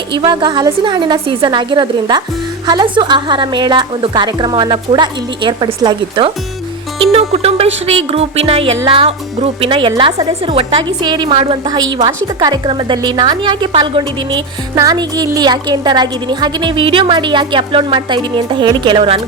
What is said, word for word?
ಇವಾಗ ಹಲಸಿನ ಹಣ್ಣಿನ ಸೀಸನ್ ಆಗಿರೋದ್ರಿಂದ ಹಲಸು ಆಹಾರ ಮೇಳ ಒಂದು ಕಾರ್ಯಕ್ರಮವನ್ನು ಕೂಡ ಇಲ್ಲಿ ಏರ್ಪಡಿಸಲಾಗಿತ್ತು. ಇನ್ನು ಕುಟುಂಬಶ್ರೀ ಗ್ರೂಪಿನ ಎಲ್ಲಾ ಗ್ರೂಪಿನ ಎಲ್ಲಾ ಸದಸ್ಯರು ಒಟ್ಟಾಗಿ ಸೇರಿ ಮಾಡುವಂತಹ ಈ ವಾರ್ಷಿಕ ಕಾರ್ಯಕ್ರಮದಲ್ಲಿ ನಾನು ಯಾಕೆ ಪಾಲ್ಗೊಂಡಿದ್ದೀನಿ, ನಾನೀಗ ಇಲ್ಲಿ ಯಾಕೆ ಎಂಟರ್ ಆಗಿದ್ದೀನಿ, ಹಾಗೆಯೇ ವಿಡಿಯೋ ಮಾಡಿ ಯಾಕೆ ಅಪ್ಲೋಡ್ ಮಾಡ್ತಾ ಇದ್ದೀನಿ ಅಂತ ಹೇಳಿ ಕೆಲವರು